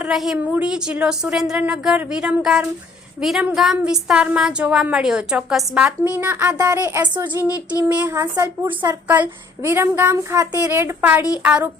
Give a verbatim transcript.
રહે મૂળી જિલ્લો સુરેન્દ્રનગર વિરમગામ વિરમગામ વિસ્તારમાં જોવા મળ્યો। ચોક્કસ બાતમીના આધારે એસઓજીની ટીમે હાંસલપુર સર્કલ વિરમગામ ખાતે રેડ પાડી આરોપી